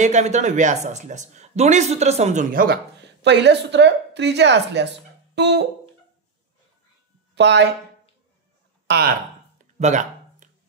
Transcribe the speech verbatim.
एक आहे मित्रांनो व्यास असल्यास. दोन्ही सूत्र समजून घ्या. हो का, पहिलं सूत्र त्रिज्या असल्यास टू पाय आर. बघा